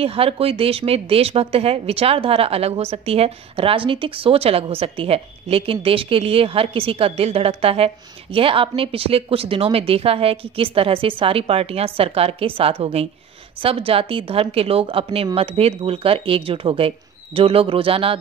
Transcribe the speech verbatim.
हर कोई देश में देशभक्त है। विचारधारा अलग हो सकती है, राजनीतिक सोच अलग हो सकती है, लेकिन देश के लिए हर किसी का दिल धड़कता है। यह आपने पिछले कुछ दिनों में देखा है कि किस तरह से सारी पार्टियां सरकार के साथ हो गईं। सब जाति धर्म के लोग अपने मतभेद भूलकर एकजुट हो गए। जो लोग रोजाना